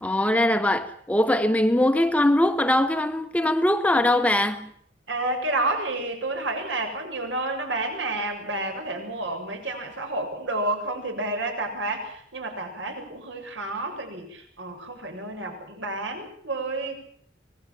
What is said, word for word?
Ồ ra là vậy. Ủa vậy mình mua cái con ruốc ở đâu? Cái mắm cái mắm ruốc đó ở đâu bà? À, cái đó thì tôi thấy là có nhiều nơi nó bán, mà bà có thể mua ở mấy trang mạng xã hội cũng được, không thì bà ra tạp hóa. Nhưng mà tạp hóa thì cũng hơi khó, tại vì ờ, không phải nơi nào cũng bán với